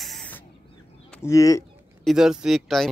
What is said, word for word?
ये इधर से एक टाइम